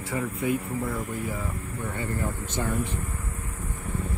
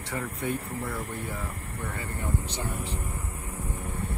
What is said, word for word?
two hundred feet from where we uh, we're having our sirens.